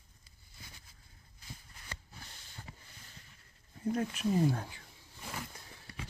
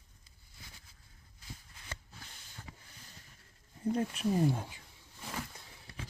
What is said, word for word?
Widać czy nie widać?